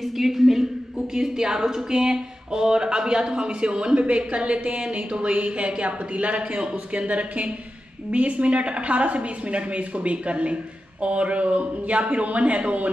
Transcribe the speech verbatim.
biscuit milk cookies तैयार हो चुके हैं और अब या तो हम इसे ओवन में बेक कर लेते हैं, नहीं तो वही है कि आप पतीला रखें उसके अंदर रखें, बीस मिनट अठारह से बीस मिनट में इसको बेक कर लें, और या फिर ओवन है तो ओवन